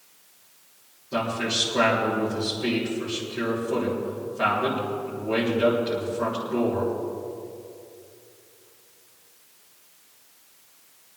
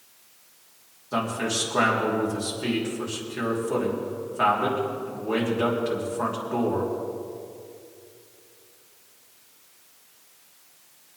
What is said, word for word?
Sunfish scrambled with his feet for secure footing, found it, and waded up to the front door.